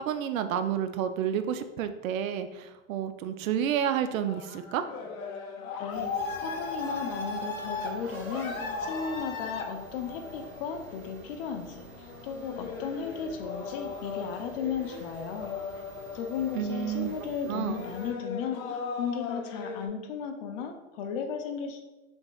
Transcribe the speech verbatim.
화분이나 나무를 더 늘리고 싶을 때 어 좀 주의해야 할 점이 있을까? 네, 화분이나 나무를 더 모으려면 식물마다 어떤 햇빛과 물이 필요한지, 또 어떤 흙이 좋은지 미리 알아두면 좋아요. 좁은 곳에 음. 식물을 너무 아. 많이 두면 공기가 잘 안 통하거나 벌레가 생길 수